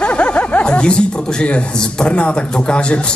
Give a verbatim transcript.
A Jiří, protože je z Brna, tak dokáže